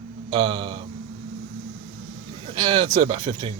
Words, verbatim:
Um, eh, I'd say about fifteen